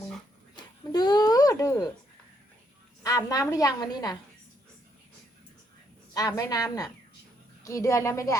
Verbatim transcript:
มันดื้อดื้ออาบน้ำหรือยังวันนี้น่ะอาบไม่น้ำน่ะกี่เดือนแล้วไม่ได้